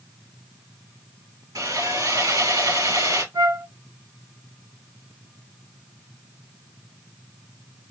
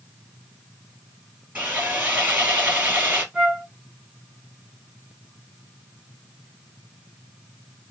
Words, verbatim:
(no speech)